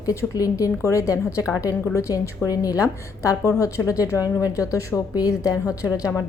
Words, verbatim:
কিছু clean tin করে দেন হচ্ছে কার্টেনগুলো চেঞ্জ করে নিলাম। তারপর হচ্ছিলো যে ড্রয়িং রুমের যত শো পিস, দেন হচ্ছিলো যে আমার